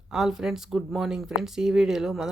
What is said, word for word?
All friends good morning friends. ఈ వీడియోలో మనం